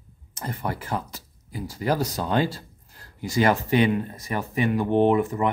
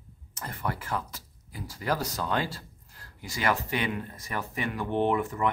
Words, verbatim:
if I cut into the other side, you see how thin, see how thin the wall of the right